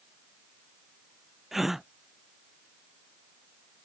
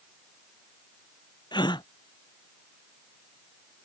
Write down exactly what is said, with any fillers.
(no speech)